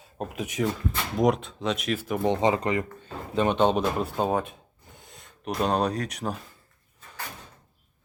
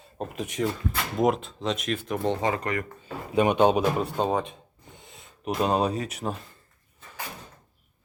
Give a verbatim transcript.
Обточив борт, зачистив болгаркою, де метал буде приставати. Тут аналогічно.